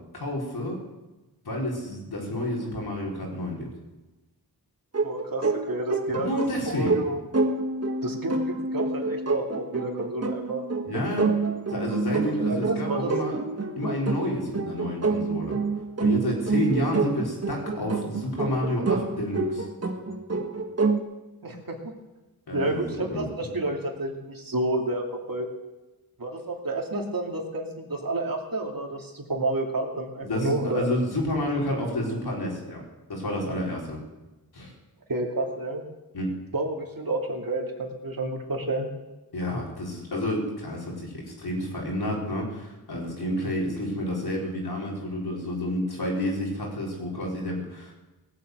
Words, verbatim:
kaufe, weil es das neue Super Mario Kart neun gibt. Oh krass, okay, das geht halt. Nur deswegen. Das gibt es halt echt auch auf jeder Konsole einfach. Ja, also seitdem, also es gab auch immer, immer ein neues mit einer neuen Konsole. Und jetzt seit zehn Jahren sind wir stuck auf Super Mario acht Deluxe. Ja gut, ich glaube, das, das Spiel habe ich tatsächlich nicht so sehr verfolgt. War das auf der S N E S dann das, ganze, das allererste oder das Super Mario Kart dann einfach das, nur? Also Super Mario Kart auf der Super N E S, ja. Das war das allererste. Okay, krass, ja. Hm. Das war bestimmt auch schon geil, ich kann es mir schon gut vorstellen. Ja, das, also klar, es hat sich extrem verändert, ne? Also das Gameplay ist nicht mehr dasselbe wie damals, wo du so, so eine zwei D-Sicht hattest, wo quasi der